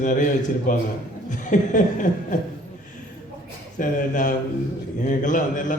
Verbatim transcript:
நிறைய வச்சுருப்பாங்க. சரி, நான் எங்களுக்கெல்லாம் வந்து எல்லாம்